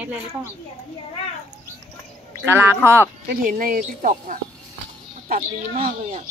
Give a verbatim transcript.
เลยหรือเปล่ากะลาครอบก็เห็นในติ๊กต็อกอ่ะตัดดีมากเลยอ่ะ